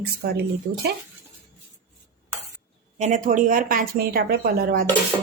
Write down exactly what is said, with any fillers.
Mix કરી લીધું છે. એને થોડી વાર પાંચ મિનિટ આપણે પલળવા દઈશું.